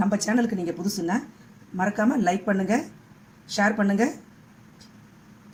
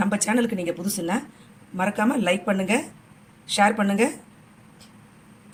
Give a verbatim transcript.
நம்ம சேனலுக்கு நீங்கள் புதுசுன்னா மறக்காமல் லைக் பண்ணுங்கள், ஷேர் பண்ணுங்கள்.